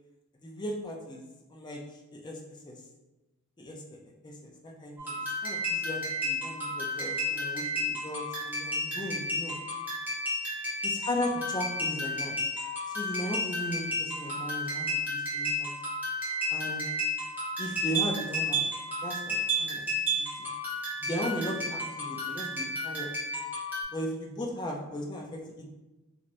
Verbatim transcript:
The weird part is, unlike A S S S, A S S S, that kind of thing, it's kind of easier to do. You don't leave your test, you know, wait for the results, and then boom, you know. It's harder to track things like that. So you might not even know the person in your mind has a predisposition. And if they have, they don't have. That's like kind of like fifty fifty. Their own may not be active, it may just be carrier. But if you both have, but it's not affecting it,